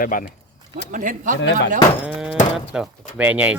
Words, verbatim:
ได้บัตรมันเห็นพับแล้วแล้วเออตัวแหวนใหญ่